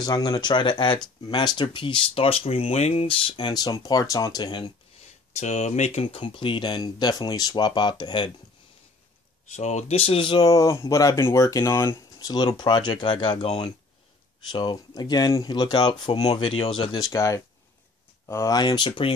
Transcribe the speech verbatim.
I'm going to try to add Masterpiece Starscream wings and some parts onto him to make him complete and definitely swap out the head. So this is uh, what I've been working on. It's a little project I got going. So again, look out for more videos of this guy. Uh, I am Supreme.